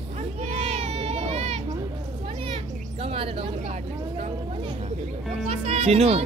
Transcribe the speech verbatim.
चिनु